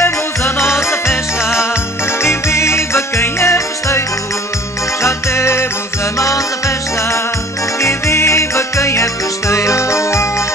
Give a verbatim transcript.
Temos a nossa festa e viva quem é festeiro. Já temos a nossa festa e viva quem é festeiro.